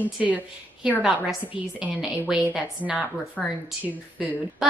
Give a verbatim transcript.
to hear about recipes in a way that's not referring to food. But